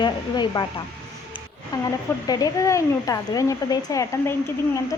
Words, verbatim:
വൈബാട്ടാ. അങ്ങനെ ഫുഡ് അടിയൊക്കെ കഴിഞ്ഞു കേട്ടോ. അത് കഴിഞ്ഞപ്പോൾ ദേ ചേട്ടൻ എനിക്ക് ഇത് ഇങ്ങനത്തെ